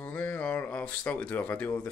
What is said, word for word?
So they are, I've started to do a video of the